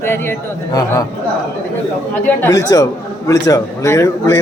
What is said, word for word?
വിളിച്ചോ വിളിച്ചോ